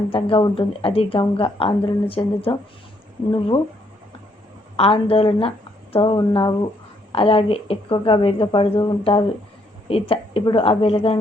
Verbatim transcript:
అంతంగా ఉంటుంది. అధికంగా ఆందోళన చెందుతూ నువ్వు ఆందోళనతో ఉన్నావు. అలాగే ఎక్కువగా వేగపడుతూ ఉంటావు. ఇత ఇప్పుడు ఆ వేగంగా